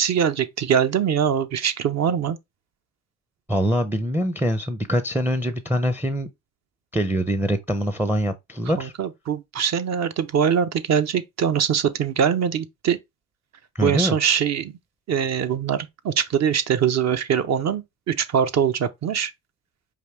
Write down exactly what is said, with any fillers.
Birisi gelecekti. Geldi mi ya? O bir fikrin var mı? Vallahi bilmiyorum ki en son birkaç sene önce bir tane film geliyordu. Yine reklamını falan yaptılar. Kanka bu bu senelerde bu aylarda gelecekti. Anasını satayım gelmedi gitti. Bu en Öyle son mi? şey e, bunlar açıkladı ya işte Hızlı ve Öfkeli onun üç parti olacakmış.